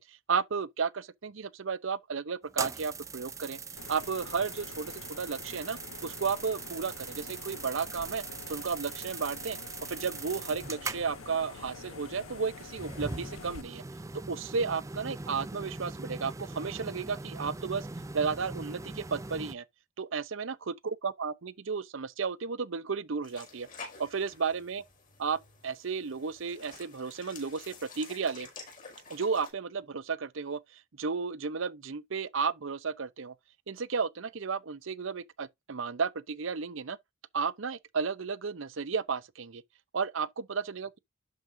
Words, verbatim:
आप क्या कर सकते हैं कि सबसे पहले तो आप अलग-अलग प्रकार के आप प्रयोग करें। आप हर जो छोटे से छोटा लक्ष्य है ना, उसको आप पूरा करें। जैसे कोई बड़ा काम है, तो उनको आप लक्ष्य में बाँट दें और फिर जब वो हर एक लक्ष्य आपका हासिल हो जाए, तो वो एक किसी उपलब्धि से कम नहीं है। तो उससे आपका ना एक आत्मविश्वास बढ़ेगा। आपको हमेशा लगेगा कि आप तो बस लगातार उन्नति के पथ पर ही हैं। तो ऐसे में ना खुद को कम आँकने की जो समस्या होती है, वो तो बिल्कुल ही दूर हो जाती है। और फिर इस बारे में आप ऐसे लोगों से, ऐसे भरोसेमंद लोगों से प्रतिक्रिया लें, जो आप पे मतलब भरोसा करते हो, जो जो मतलब जिन पे आप भरोसा करते हो। इनसे क्या होता है ना कि जब आप उनसे मतलब एक अ, ईमानदार प्रतिक्रिया लेंगे ना, तो आप ना एक अलग-अलग नज़रिया पा सकेंगे और आपको पता चलेगा कि